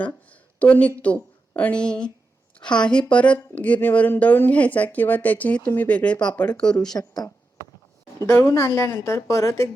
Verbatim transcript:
तो निघतो आणि हाही परत गिरणीवरून दळून घ्यायचा किंवा त्याचेही तुम्ही वेगळे पापड करू शकता. दळून आणल्यानंतर परत एक